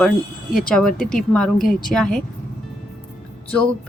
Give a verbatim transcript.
पण याच्यावरती टीप मारून घ्यायची आहे. जो